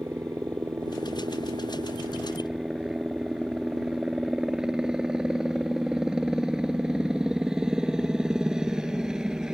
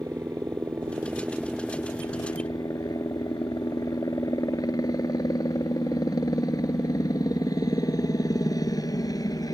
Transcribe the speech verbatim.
(no speech)